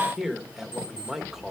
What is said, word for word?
here at what we might call